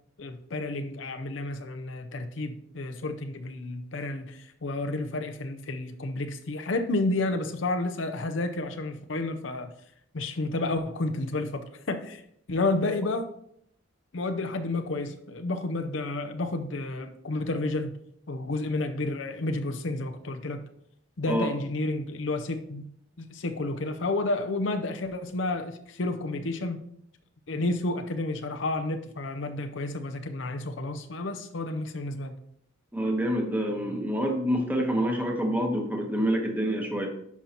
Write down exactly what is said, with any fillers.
بارالينج، اعمل لها مثلا ترتيب سورتنج بالبارل، واوري له الفرق في في الكومبلكسيتي، حاجات من دي يعني. بس بصراحه لسه هذاكر عشان الفاينل، فمش متابع قوي كونتنت بقالي فتره. انما الباقي بقى مواد لحد ما كويس. باخد ماده، باخد كمبيوتر فيجن وجزء منها كبير ايمج بروسيسنج زي ما كنت قلت لك، داتا اه انجينيرنج اللي هو سيك سيكول وكده. فهو ده. وماده اخيره اسمها ثيوري اوف كوميونيكيشن، نيسو اكاديمي شرحها على النت، فالماده كويسه بذاكر من على نيسو خلاص. فبس هو ده الميكس بالنسبه لي. اه جامد ده، مواد مختلفة ملهاش علاقة ببعض فبتلم لك الدنيا شوية.